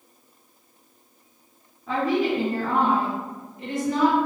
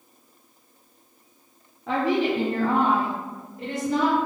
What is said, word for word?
I read it in your eye. It is not